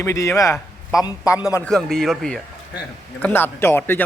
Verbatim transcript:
ไม่ดีไหมปั๊มปั๊มน้ำมันเครื่องดีรถพี่อะขนาดจอดยัง